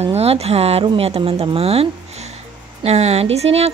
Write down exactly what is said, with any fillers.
Banget harum ya teman-teman. Nah, di sini aku